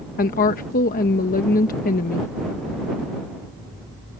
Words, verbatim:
an artful and malignant enemy.